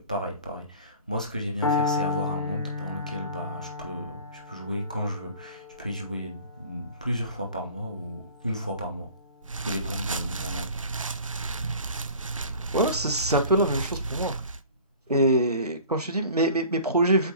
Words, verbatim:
pareil, pareil. Moi, ce que j'aime bien faire, c'est avoir un monde dans lequel bah, je, peux, je peux jouer quand je veux. Je peux y jouer plusieurs fois par mois ou une fois par mois. Ça dépend de... Ouais, c'est un peu la même chose pour moi. Et comme je te dis, mes, mes, mes projets,